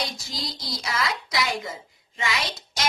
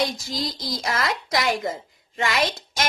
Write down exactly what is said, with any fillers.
T I G E R, tiger. Write